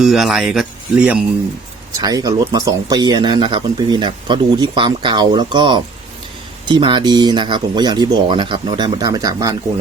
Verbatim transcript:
คืออะไรก็เลี่ยมใช้กับรถมาสองปีนะนะครับเพื่อนๆนะเพราะดูที่ความเก่าแล้วก็ที่มาดีนะครับผมก็อย่างที่บอกนะครับเราได้มาได้มาจากบ้านกง